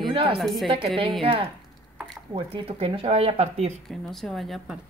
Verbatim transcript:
Y una vasijita que tenga bien. Huequito, que no se vaya a partir. Que no se vaya a partir.